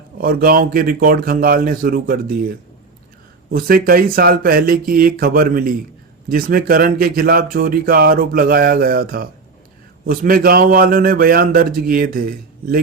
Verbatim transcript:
और गांव के रिकॉर्ड खंगालने शुरू कर दिए। उसे कई साल पहले की एक खबर मिली जिसमें करण के खिलाफ चोरी का आरोप लगाया गया था। उसमें गांव वालों ने बयान दर्ज किए थे, लेकिन